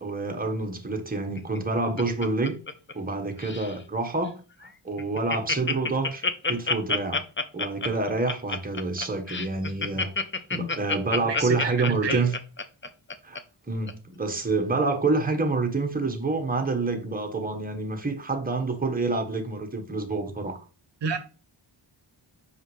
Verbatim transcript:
وارنولد سبليت، يعني كنت بلعب بوش بول ليج وبعد كده راحة، والعب صدر وظهر كتف ودراع وبعد كده اريح، وهكذا السايكل يعني. ب- آه، بلعب كل حاجة مكسب. مرتين في... مم. بس بلعب كل حاجة مرتين في الأسبوع ما عدا الليج بقى طبعا، يعني ما في حد عنده خلق يلعب ليج مرتين في الأسبوع بصراحة. لا